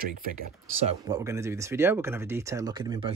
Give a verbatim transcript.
Dreeg figure. So what we're going to do with this video, we're going to have a detailed look at him in both